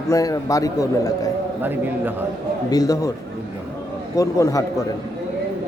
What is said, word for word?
আপনার বাড়ি কোন এলাকায়? বাড়ি বিলদহর। বিলদহর কোন কোন হাট করেন?